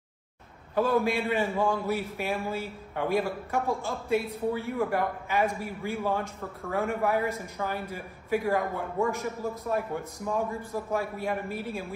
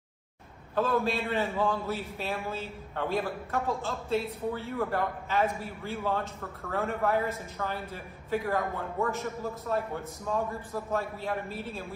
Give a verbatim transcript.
Hello, Mandarin and Longleaf family. Uh, we have a couple updates for you about as we relaunch for coronavirus and trying to figure out what worship looks like, what small groups look like. We had a meeting and we